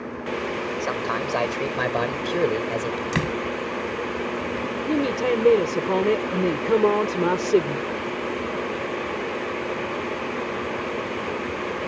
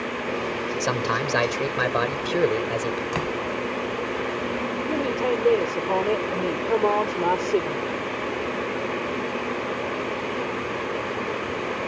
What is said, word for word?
Sometimes I treat my body purely as a... Give me ten minutes upon it and then come on to my signal.